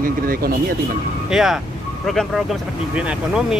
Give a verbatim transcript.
Green Economy atau gimana? Iya, program-program seperti Green Economy